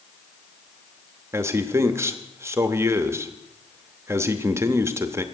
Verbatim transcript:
As he thinks, so he is. As he continues to think,